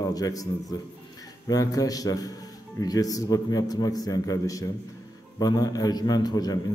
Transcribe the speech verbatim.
alacaksınızdır. Ve arkadaşlar ücretsiz bakım yaptırmak isteyen kardeşlerim bana Ercüment Hocam